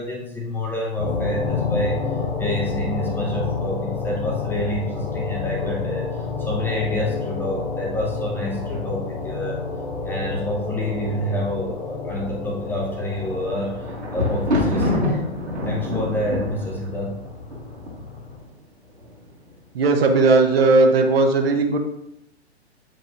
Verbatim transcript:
Intelligence in modern warfare just by uh, seeing this much of uh, things. That was really interesting, and I got uh, so many ideas to talk. That was so nice to talk with you, uh, and hopefully we will have another topic after your uh, offices. Thanks for that, mister Siddharth. Yes, Abhiraj, uh, that was a really good